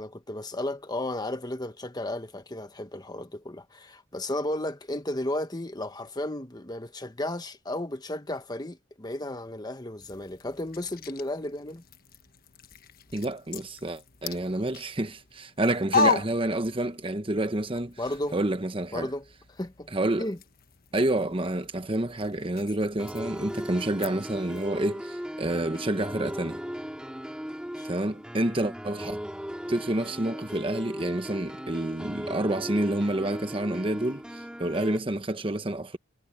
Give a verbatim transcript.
انا كنت بسألك، اه انا عارف ان انت بتشجع الاهلي فاكيد هتحب الحوارات دي كلها. بس انا بقول لك انت دلوقتي لو حرفيا ب- ما بتشجعش او بتشجع فريق بعيدا عن الاهلي والزمالك هتنبسط باللي الاهلي بيعمله؟ لا بس يعني انا مالي. انا كمشجع اه. اهلاوي يعني قصدي فاهم يعني انت دلوقتي مثلا. برضه. هقول لك مثلا حاجه. برضه. هقول ايوه ما افهمك حاجه يعني انا دلوقتي مثلا انت كمشجع مثلا اللي هو ايه. آه بتشجع فرقه تانية. تمام انت لو اتحطيت في نفس موقف الاهلي يعني مثلا الاربع سنين اللي هم اللي بعد كاس العالم للانديه دول. لو الاهلي مثلا ما خدش ولا سنه